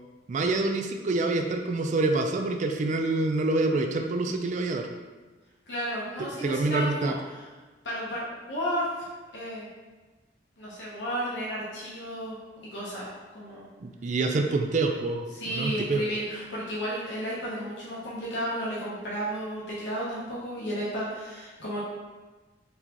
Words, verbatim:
más allá de un i cinco ya voy a estar como sobrepasado porque al final no lo voy a aprovechar por el uso que le voy a dar. Claro, no, te, sí, te sí, para, para Word, eh, no sé, Word, leer archivos y cosas. Como... Y hacer punteos. Por, sí, ¿no? escribir, porque igual el iPad es mucho más complicado, no le he comprado teclado tampoco y el iPad como